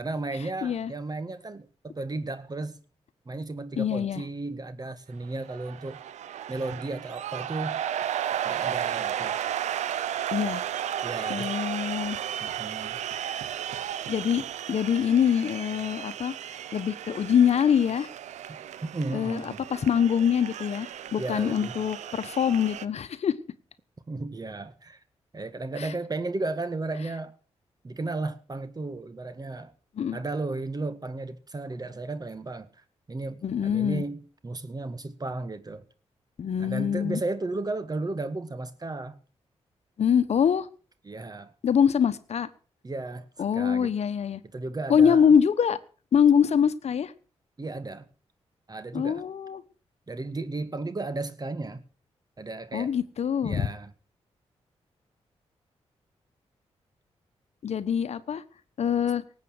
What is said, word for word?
Karena mainnya, Iya, ya mainnya kan otodidak, terus mainnya cuma tiga iya, iya. kunci, nggak ada seninya kalau untuk melodi atau apa itu nggak ada gitu. Iya. Ya, terus, Oh, mm-mm. jadi jadi ini eh, apa? Lebih ke uji nyali ya. Eh, Mm-mm. apa pas manggungnya gitu ya. Bukan Ya, untuk perform gitu. ya, eh, kadang-kadang kan pengen juga kan ibaratnya dikenal lah pang itu ibaratnya Mm, ada loh ini loh pangnya di sana di daerah saya kan Palembang. Ini kami ini mm, musuhnya musik pang gitu. Nah, dan itu mm, biasanya tuh dulu kalau kalau dulu gabung sama ska. mm. Oh, Ya, gabung sama Ska. ya ska Oh, gitu. iya, iya, iya. Itu juga Oh, ada, nyambung juga manggung sama Ska ya? iya ada, ada juga. Oh, Dari di, di pang juga ada skanya, ada oh kayak gitu. ya Jadi apa? Eh,